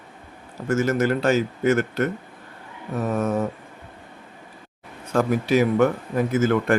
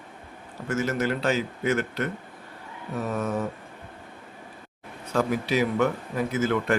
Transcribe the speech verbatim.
അപ്പോൾ ഇതിലെന്തെങ്കിലും ടൈപ്പ് ചെയ്തിട്ട് സബ്മിറ്റ് ചെയ്യുമ്പോൾ ഞങ്ങൾക്ക് ഇതിലോട്ട്